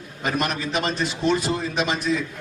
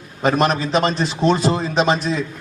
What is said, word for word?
మరి మనకు ఇంత మంచి స్కూల్స్, ఇంత మంచి